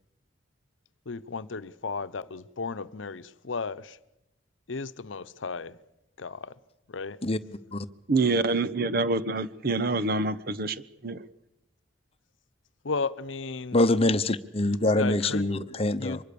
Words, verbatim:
Luke one thirty-five, that was born of Mary's flesh, is the Most High God, right? Yeah, yeah, yeah. That was not. Yeah, that was not my position. Yeah. Well, I mean, Brother Minister, you gotta make sure you repent, though.